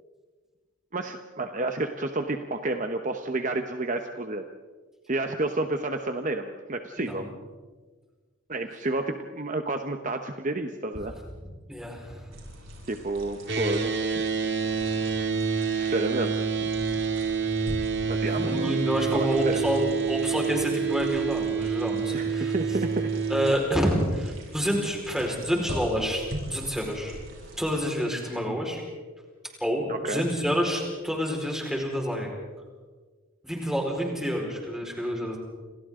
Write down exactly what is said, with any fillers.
Mas, mano, eu acho que as pessoas estão tipo, ok, mano, eu posso ligar e desligar esse poder. E acho que eles estão a pensar dessa maneira, porque não é possível. Não. É impossível, tipo, quase metade escolher isso, estás a ver? Yeah. Tipo, pô... Sinceramente. Mas, yeah, mano. Eu acho que o pessoal, o pessoal quer ser tipo, é vilão, no geral, não sei. uh, duzentos, preferes duzentos dólares, duzentos euros, todas as vezes que te magoas? Ou okay. duzentos euros todas as vezes que ajudas alguém? vinte euros cada vez que ajudas